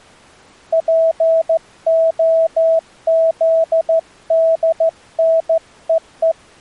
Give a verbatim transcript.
(no speech)